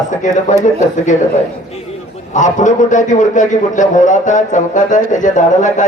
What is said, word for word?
असं केलं पाहिजे तसं केलं पाहिजे. आपलं कुठं आहे ती उडका की कुठल्या मोरात चमकात आहे त्याच्या दाडाला काय